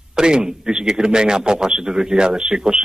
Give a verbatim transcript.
πριν τη συγκεκριμένη απόφαση του δύο χιλιάδες είκοσι.